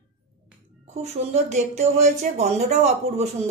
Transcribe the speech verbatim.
খুব সুন্দর দেখতেও হয়েছে, গন্ধটাও অপূর্ব সুন্দর।